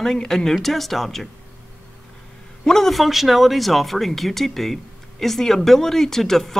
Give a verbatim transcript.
a new test object. One of the functionalities offered in Q T P is the ability to define